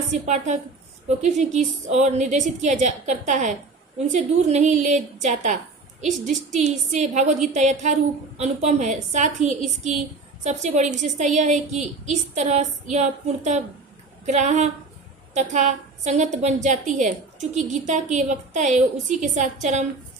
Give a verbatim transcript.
से पाठक को कृष्ण की ओर निर्देशित किया जा करता है, उनसे दूर नहीं ले जाता। इस दृष्टि से भागवत गीता यथारूप अनुपम है। साथ ही इसकी सबसे बड़ी विशेषता यह है कि इस तरह यह पूर्णतः ग्राह्य तथा संगत बन जाती है। चूँकि गीता के वक्ता एवं उसी के साथ चरम